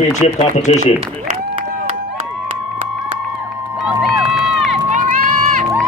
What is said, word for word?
Championship competition.